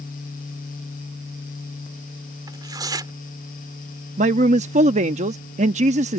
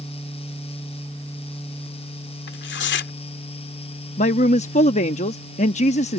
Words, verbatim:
My room is full of angels, and Jesus is